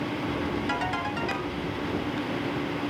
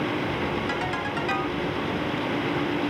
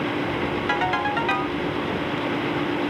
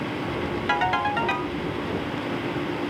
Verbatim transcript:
(no speech)